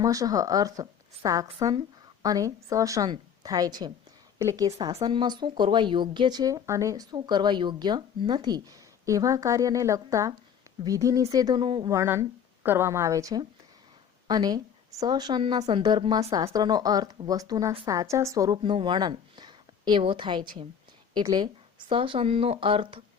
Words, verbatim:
ક્રમશઃ અર્થ શાસન અને શાસન થાય છે, એટલે કે શાસનમાં શું કરવા યોગ્ય છે અને શું કરવા યોગ્ય નથી એવા કાર્યને લગતા વિધિ નિષેધોનું વર્ણન કરવામાં આવે છે. અને શાસનના સંદર્ભમાં શાસ્ત્રનો અર્થ વસ્તુના સાચા સ્વરૂપનું વર્ણન એવો થાય છે. એટલે શાસનનો અર્થ